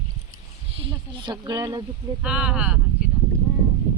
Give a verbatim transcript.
सगळ्याला दुखले. हा हा